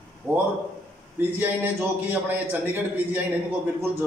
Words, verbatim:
और पीजीआई ने जो कि अपने चंडीगढ़ पीजीआई ने इनको बिल्कुल